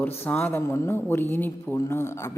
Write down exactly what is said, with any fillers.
ஒரு சாதம் ஒன்று, ஒரு இனிப்பு ஒன்று அப்படி